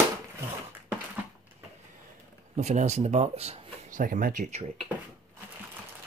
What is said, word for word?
Nothing else in the box. It's like a magic trick.